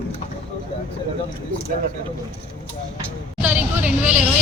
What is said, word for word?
తారీఖు రెండు వేల ఇరవై